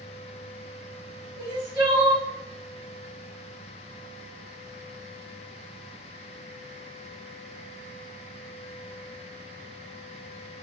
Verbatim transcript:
Please don't.